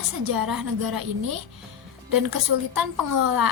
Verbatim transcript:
sejarah negara ini dan kesulitan pengelolaan